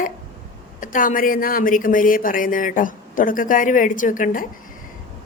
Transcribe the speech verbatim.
താമര എന്ന അമരിക്കമയിലയെ പറയുന്നത് കേട്ടോ. തുടക്കക്കാർ മേടിച്ച് വെക്കേണ്ട